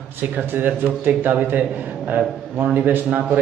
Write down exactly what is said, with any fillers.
শিক্ষার্থীদের যৌক্তিক দাবিতে মনোনিবেশ না করে